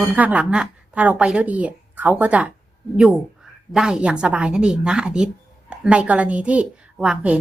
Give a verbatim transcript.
คนข้างหลังนะถ้าเราไปแล้วดีเขาก็จะอยู่ได้อย่างสบายนั่นเองนะอันนี้ในกรณีที่วางแผน